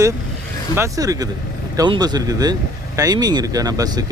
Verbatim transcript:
bus இருக்குது, town bus இருக்குது, timing இருக்குது ஆனால் பஸ்ஸுக்கு